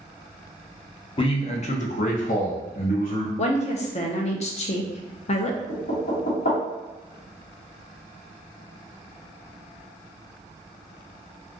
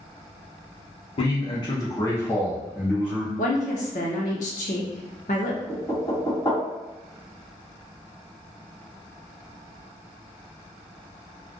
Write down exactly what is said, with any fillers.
We entered the great hall, and it was her. One kiss then on each cheek. My lip.